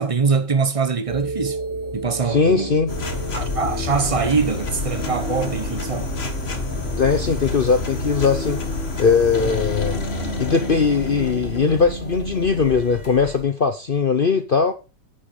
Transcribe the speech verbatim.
Tem, uns, tem umas fases ali que era difícil de passar. Sim, um, sim. Achar a saída, destrancar a porta, enfim, sabe? É, sim, tem que usar, tem que usar assim. É... E, e, e ele vai subindo de nível mesmo, né? Começa bem facinho ali e tal.